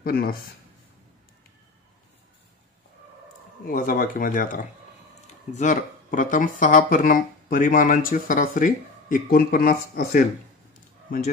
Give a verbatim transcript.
पन्नास. वजाबाकीमध्ये आता जर प्रथम सहा परिमाणांची सरासरी एकोणपन्नास असेल म्हणजे